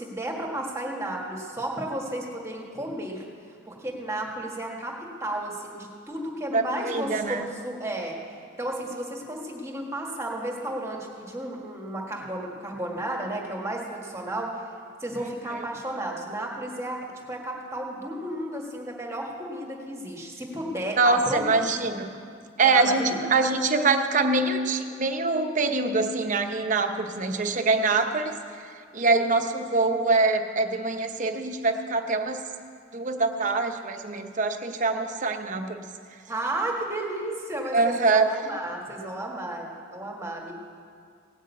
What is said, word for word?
Se der para passar em Nápoles, só para vocês poderem comer, porque Nápoles é a capital, assim, de tudo que é da mais comida, gostoso. Né? É. Então, assim, se vocês conseguirem passar no restaurante e pedir um, uma carbonara, né, que é o mais tradicional, vocês vão ficar apaixonados. Nápoles é a, tipo, é a capital do mundo, assim, da melhor comida que existe. Se puder... Nossa, imagino. É, a gente, a gente vai ficar meio, meio período, assim, né, em Nápoles, né? A gente vai chegar em Nápoles e aí o nosso voo é, é de manhã cedo, a gente vai ficar até umas duas da tarde, mais ou menos. Então, acho que a gente vai almoçar em Nápoles. Ah, que delícia! Mas uhum. Vocês vão amar, vocês vão amar, vão amar.